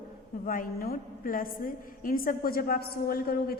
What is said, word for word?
why not plus इन सबको जब आप सोल्व करोगे